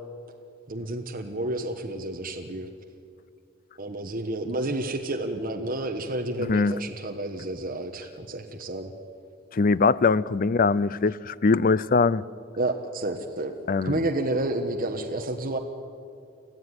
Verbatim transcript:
dann sind halt Warriors auch wieder sehr, sehr stabil. Ja, mal, sehen, wie, mal sehen, wie fit die dann bleibt. Ne? Ich meine, die werden mhm. jetzt auch schon teilweise sehr, sehr alt. Kannst du echt nicht sagen. Jimmy Butler und Kuminga haben nicht schlecht gespielt, muss ich sagen. Ja, safe. Ähm, Kuminga generell irgendwie gar nicht mehr. Er ist halt so